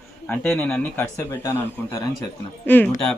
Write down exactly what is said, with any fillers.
అంటే నేను అన్ని కట్సే పెట్టాను అనుకుంటారని చెప్తున్నా. నూట